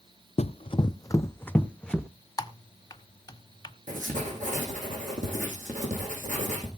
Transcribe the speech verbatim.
(no speech)